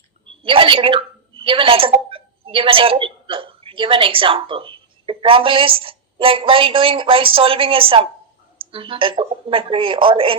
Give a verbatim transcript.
Give an Actually, give an give an sorry? give an example. Example is like while doing while solving a sum, mm-hmm. a geometry or any